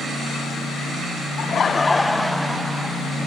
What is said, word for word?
(no speech)